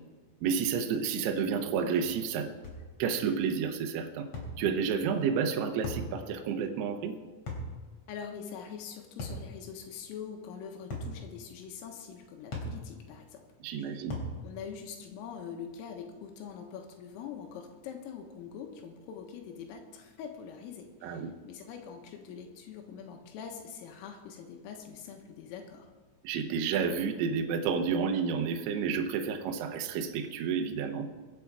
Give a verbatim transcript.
Mais si ça, se, si ça devient trop agressif, ça casse le plaisir, c'est certain. Tu as déjà vu un débat sur un classique partir complètement en vrille? Alors oui, ça arrive surtout sur les réseaux sociaux ou quand l'œuvre touche à des sujets sensibles comme la politique par exemple. J'imagine. On a eu justement euh, le cas avec Autant en emporte le vent ou encore Tintin au Congo qui ont provoqué des débats très polarisés. Ah oui. Mais c'est vrai qu'en club de lecture ou même en classe, c'est rare que ça dépasse le simple désaccord. J'ai déjà vu des débats tendus en ligne, en effet, mais je préfère quand ça reste respectueux, évidemment.